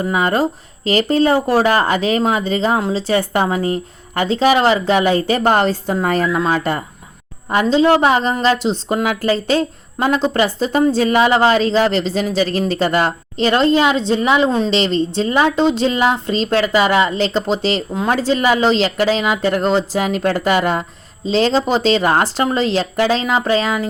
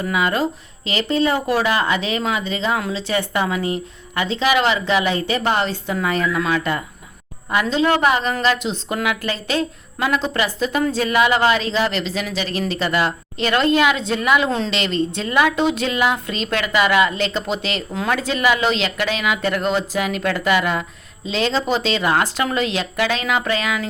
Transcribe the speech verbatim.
ఉన్నారో ఏపీలో కూడా అదే మాదిరిగా అమలు చేస్తామని అధికార వర్గాలు అయితే భావిస్తున్నాయన్నమాట. అందులో భాగంగా చూసుకున్నట్లయితే మనకు ప్రస్తుతం జిల్లాల వారీగా విభజన జరిగింది కదా. ఇరవై ఆరు జిల్లాలు ఉండేవి. జిల్లా టు జిల్లా ఫ్రీ పెడతారా, లేకపోతే ఉమ్మడి జిల్లాల్లో ఎక్కడైనా తిరగవచ్చా అని పెడతారా, లేకపోతే రాష్ట్రంలో ఎక్కడైనా ప్రయాణి